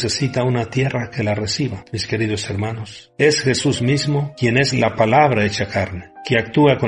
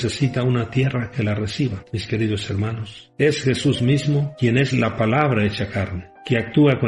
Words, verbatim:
necesita una tierra que la reciba, mis queridos hermanos. Es Jesús mismo quien es la palabra hecha carne, que actúa con